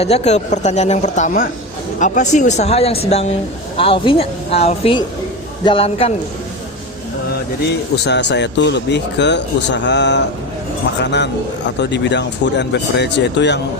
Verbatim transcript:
Aja ke pertanyaan yang pertama, apa sih usaha yang sedang Alfi-nya Alfi jalankan? Uh, jadi usaha saya tuh lebih ke usaha makanan atau di bidang food and beverage, yaitu yang